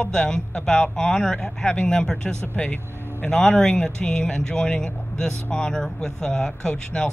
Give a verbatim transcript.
them about honor having them participate and honoring the team and joining this honor with uh, Coach Nelson.